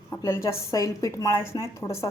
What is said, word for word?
आपल्याला जास्त सैल पीठ मळायचं नाही, थोडंसं